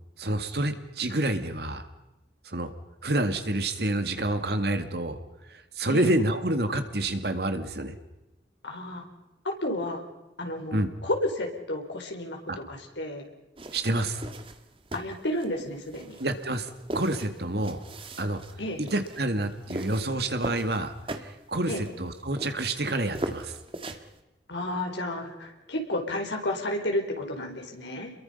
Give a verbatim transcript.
そのストレッチぐらいでは、その普段してる姿勢の時間を考えると、それで治るのかっていう心配もあるんですよね。ああ、あとは、あの、うん。コルセットを腰に巻くとあ、かして、してます。あ、やってるんですね、すでに。やってます。コルセットも、あの、ええ、痛くなるなっていう予想した場合は、コルセッええ。トを装着してからやってます。ああ、じゃあ、結構対策はされてるってことなんですね。